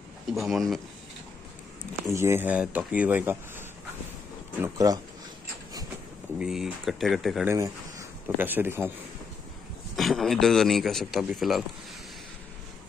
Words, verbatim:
भवन में। ये है तौकीर भाई का नुकरा, भी कट्टे कट्टे खड़े में, तो कैसे दिखाऊं, इधर उधर नहीं कह सकता अभी फ़िलहाल।